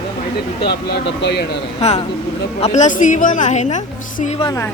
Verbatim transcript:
तिथं आपला डब्बा येणार आहे. हां, आपला सी वन आहे ना, सी वन आहे.